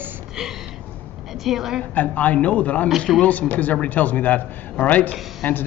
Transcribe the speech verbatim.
Taylor. And I know that I'm Mister Wilson because everybody tells me that. All right? And today